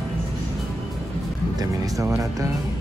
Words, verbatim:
También está barata.